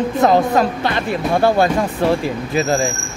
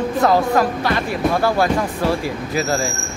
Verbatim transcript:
早上八点跑到晚上十二点，你觉得嘞？